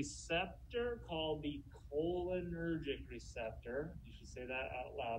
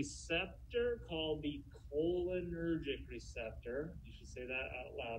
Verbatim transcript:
receptor called the cholinergic receptor. You should say that out loud.